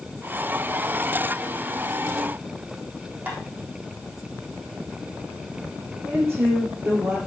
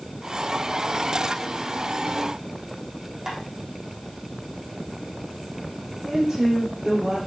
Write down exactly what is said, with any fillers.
Into the what?